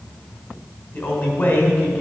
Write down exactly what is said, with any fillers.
The only way he could